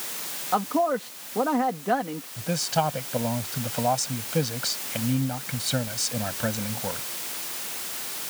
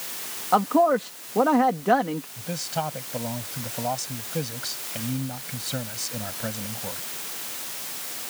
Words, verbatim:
Of course, what I had done in... This topic belongs to the philosophy of physics and need not concern us in our present inquiry.